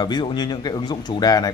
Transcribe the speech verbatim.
Ví dụ như những cái ứng dụng chủ đề này